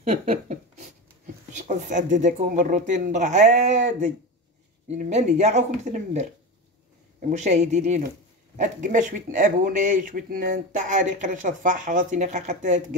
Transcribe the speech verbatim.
مش قد تعددكم الروتين عادي من مالي كاع غاكم تنمر المشاهدين. هاد كما شويه ابوني شويه التعاليق راه تفاح غاتيني خاطر